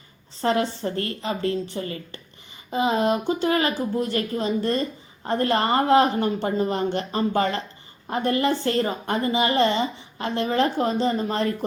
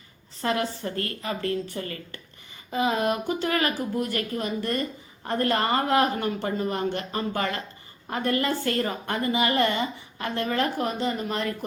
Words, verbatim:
சரஸ்வதி அப்படின்னு சொல்லிட்டு. குத்துவிளக்கு பூஜைக்கு வந்து அதில் ஆவாகனம் பண்ணுவாங்க அம்பாளை, அதெல்லாம் செய்கிறோம். அதனால அந்த விளக்கை வந்து அந்த மாதிரி